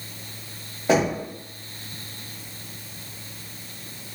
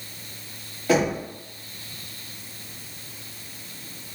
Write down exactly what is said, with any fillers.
(no speech)